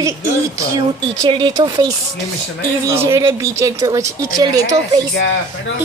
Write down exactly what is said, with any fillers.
Eat you, eat your little face. Easier to beat you, which eat your little face.